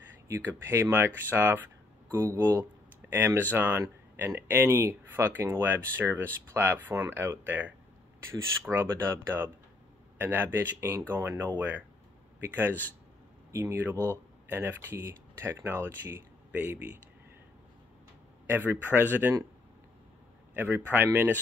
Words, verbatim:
You could pay Microsoft, Google, Amazon, and any fucking web service platform out there to scrub-a-dub-dub. And that bitch ain't going nowhere. Because immutable N F T technology, baby. Every president, every prime minister,